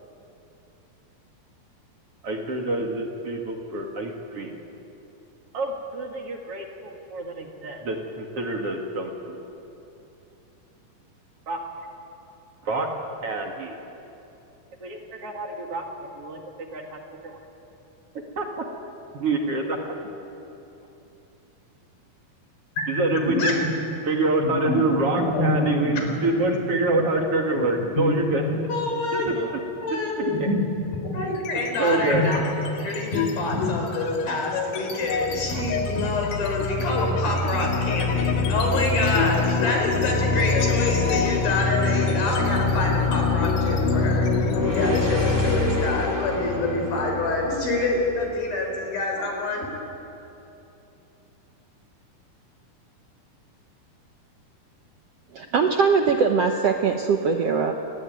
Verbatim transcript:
I turn on this Facebook for ice cream. Oh, good that you're grateful for that exist. That's considered a junk food. Rock. Rock candy. If we didn't figure out how to do rock candy, we'll like to figure out how to figure it. Do you hear that? She said if we didn't figure out how to do rock candy, we just wouldn't figure out how to sugar work. No, you're good. My granddaughter really just bought some this past weekend. She loves those. We call them pop rock candies. Oh my gosh, that is such a great choice that your daughter made. Now I gotta find a pop rock too for her. Yeah, sure, sure, Scott. Let me let me find one. Trina, Nadina, do you guys have one? I'm trying to think of my second superhero.